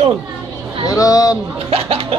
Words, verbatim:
Meron.